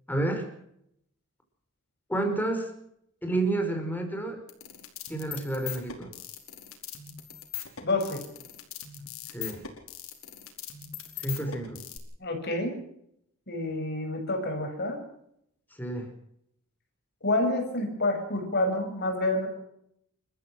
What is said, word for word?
A ver, ¿cuántas líneas del metro tiene la Ciudad de México? doce. Sí. cinco y cinco. Ok. Eh, me toca, ¿verdad? Sí. ¿Cuál es el parque urbano más grande